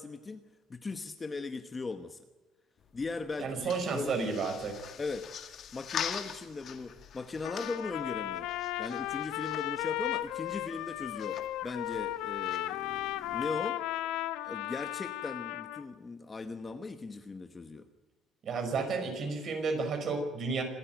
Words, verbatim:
Smith'in bütün sistemi ele geçiriyor olması. Diğer belki yani son şansları gibi artık. Evet. Makineler için de bunu, makineler de bunu öngöremiyor. Yani üçüncü filmde bunu şey yapıyor ama ikinci filmde çözüyor. Bence e, Neo gerçekten bütün aydınlanmayı ikinci filmde çözüyor. Yani zaten ikinci filmde daha çok dünya